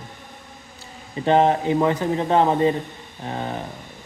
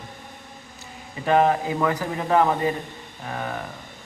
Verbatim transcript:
এটা এই ময়েশ্চার মিটারটা আমাদের